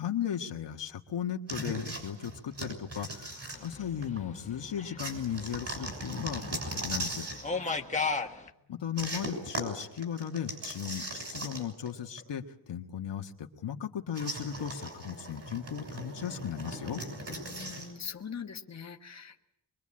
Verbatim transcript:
寒冷車や遮光ネットで日よけを作ったりとか、朝夕の涼しい時間に水やりするっていうのが効果的なんです。Oh my God! またあの毎日や敷きわらで地温、湿度も調節して天候に合わせて細かく対応すると作物の健康を保ちやすくなりますよ。そうなんですね。